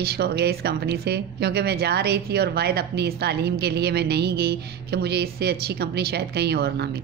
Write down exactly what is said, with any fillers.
इश्क हो गया इस कंपनी से, क्योंकि मैं जा रही थी और वायद अपनी इस तालीम के लिए मैं नहीं गई कि मुझे इससे अच्छी कंपनी शायद कहीं और ना मिले।